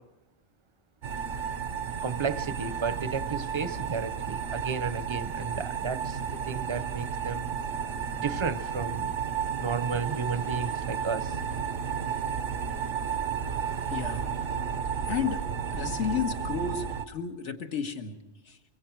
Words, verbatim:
complexity, but detectives face it directly again and again, and that, that's the thing that makes them different from normal human beings like us. Yeah. And resilience grows through repetition.